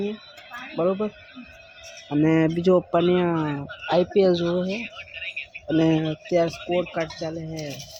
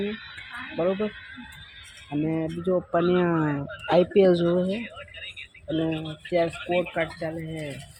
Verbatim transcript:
બરાબર. અને બીજો પપ્પાને આઈપીએલ જોવે છે અને ત્યાં સ્કોર કાર્ડ ચાલે છે.